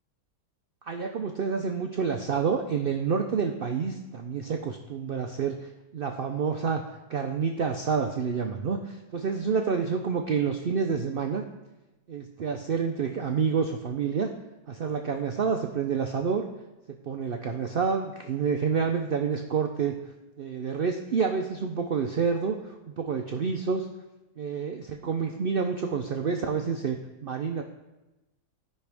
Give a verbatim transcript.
Allá como ustedes hacen mucho el asado, en el norte del país también se acostumbra a hacer la famosa carnita asada, así le llaman, ¿no? Entonces es una tradición como que en los fines de semana, este, hacer entre amigos o familia, hacer la carne asada, se prende el asador, se pone la carne asada, que generalmente también es corte eh, de res y a veces un poco de cerdo, un poco de chorizos, eh, se combina mucho con cerveza, a veces se marina